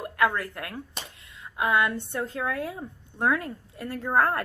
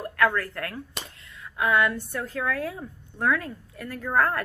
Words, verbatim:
everything. Um, so here I am, learning in the garage.